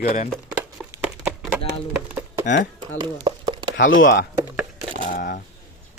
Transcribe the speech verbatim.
করেন হ্যাঁ হালুয়া হালুয়া